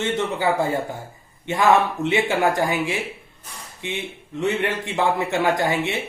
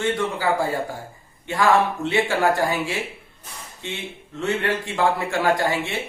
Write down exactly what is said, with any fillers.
ये दो प्रकार पाया जाता है। यहाँ हम उल्लेख करना चाहेंगे कि लुई ब्रेल की बात में करना चाहेंगे